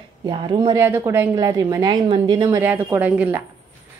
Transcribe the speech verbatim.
ಯಾರೂ ಮರ್ಯಾದೆ ಕೊಡೋಂಗಿಲ್ಲ ರೀ, ಮನ್ಯಾಗಿನ ಮಂದಿನ ಮರ್ಯಾದೆ ಕೊಡೋಂಗಿಲ್ಲ.